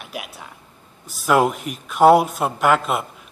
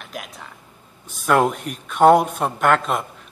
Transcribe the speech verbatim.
at that time. So he called for backup